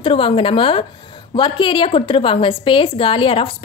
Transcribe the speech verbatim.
கொடுத்துருவாங்க நம்ம work area கொடுத்துருவாங்க ஸ்பேஸ் காலியா ரஃப்